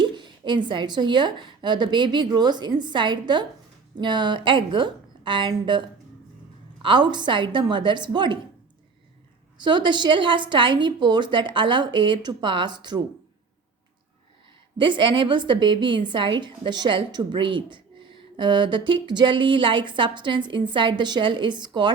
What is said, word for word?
inside. So here uh, the baby grows inside the uh, egg and uh, outside the mother's body. So the shell has tiny pores that allow air to pass through. This enables the baby inside the shell to breathe. Uh, the thick jelly-like substance inside the shell is called